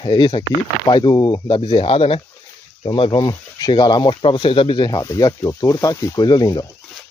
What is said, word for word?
é esse aqui, o pai do, da bezerrada, né? Então nós vamos chegar lá e mostrar pra vocês a bezerrada. E aqui, o touro tá aqui, coisa linda, ó.